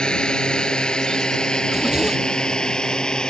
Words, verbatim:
(no speech)